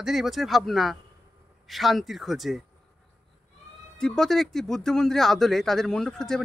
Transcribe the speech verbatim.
তাদের এবছরের ভাবনা শান্তির খোঁজে। তিব্বতের একটি বুদ্ধ মন্দিরের আদলে তাদের মণ্ডপসজ্জা